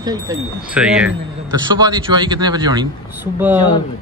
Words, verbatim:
सही है। तो सुबह की चुवाई कितने बजे होनी? सुबह